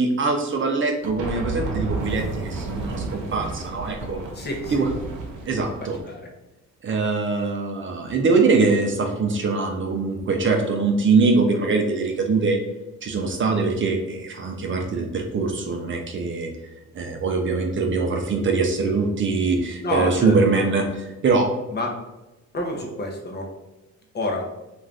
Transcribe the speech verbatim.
Mi alzo dal letto come presente tipo biglietti che si sono scomparsa, no? Ecco, sì, tipo, esatto. Uh, e devo dire che sta funzionando comunque. Certo, non ti nego che magari delle ricadute ci sono state perché fa anche parte del percorso, non è che eh, poi ovviamente dobbiamo far finta di essere tutti no, eh, Superman, però va proprio su questo, no? Ora